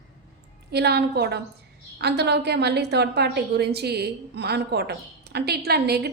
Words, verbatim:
ఇలా అనుకోవడం, అంతలోకే మళ్ళీ థర్డ్ పార్టీ గురించి అనుకోవటం. అంటే ఇట్లా నెగిటివ్